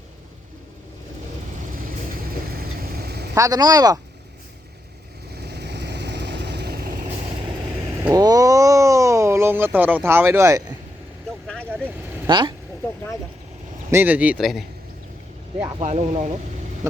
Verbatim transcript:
ถ้าจะน้อยบ่โอ้ลงก็ถอดรองเท้าไว้ด้วยจกน้าจะดิฮะจกน้าจะนี่จะจีเตะนี่ได้อาควาลงนอนเนาะ